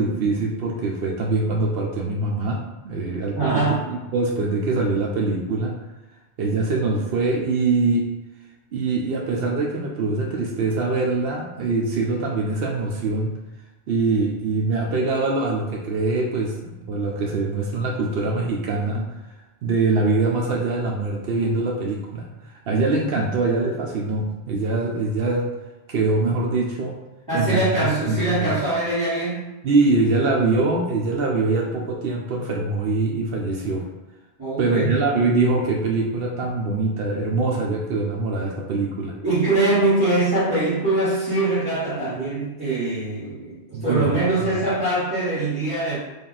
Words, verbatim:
difícil porque fue también cuando partió mi mamá, eh, al poco Ajá. tiempo después de que salió la película. Ella se nos fue y, y, y a pesar de que me produce tristeza verla, eh, siento también esa emoción y, y me ha pegado a lo, a lo que cree, pues, o a lo que se demuestra en la cultura mexicana de la vida más allá de la muerte viendo la película. A ella le encantó, a ella le fascinó, ella, ella quedó, mejor dicho, Ah, sí la alcanzó, sí la alcanzó a ver ella bien. y ella la vio, ella la vio y al poco tiempo enfermó y, y falleció. Ok. Pero ella la vio y dijo, qué película tan bonita, hermosa, ella quedó enamorada de esa película. Y créeme que esa película sí retrata también, eh, por lo Bueno, menos esa parte del día de